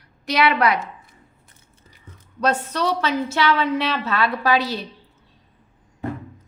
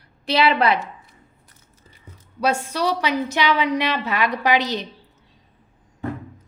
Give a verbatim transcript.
ત્યારબાદ બસો પંચાવનના ભાગ પાડીએ